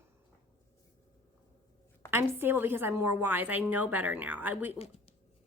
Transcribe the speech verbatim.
I'm stable because I'm more wise. I know better now. I, we,